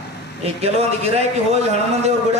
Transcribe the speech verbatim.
ಈ ಕೆಲವೊಂದು ಗಿರಾಕಿ ಹೋಗಿ ಹನುಮಂತ ದೇವ್ರ ಗುಡಿ